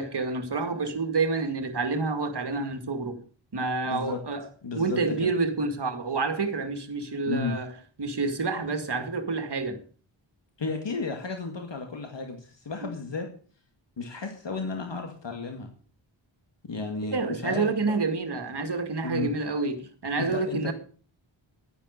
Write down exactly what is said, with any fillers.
كده. انا بصراحه بشوف دايما ان اللي اتعلمها هو اتعلمها من صغره. ما بالظبط وانت بالظبط كبير كده. بتكون صعبه. وعلى فكره مش مش امم ال- مش السباحه بس، على فكره كل حاجه. هي اكيد هي حاجه تنطبق على كل حاجه، بس السباحه بالذات مش حاسس قوي ان انا هعرف اتعلمها، يعني لا، مش بس عايز اقول لك عارف. انها جميله، انا عايز اقول لك انها حاجه جميله امم قوي. انا عايز انت اقول لك انت ان